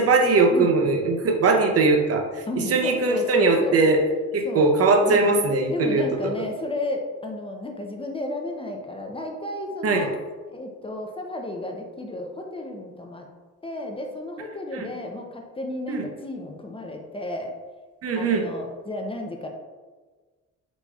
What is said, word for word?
バディを組む、バディというか、一緒に行く人によって結構変わっちゃいますね、クルーとか。でもなんかね、それ、あの、なんか自分で選べないから、大体その、はい、えっと、サファリができるホテルに泊まって、で、そのホテルでもう勝手になんかチーム組まれて、うんうん、あの、じゃあ何時か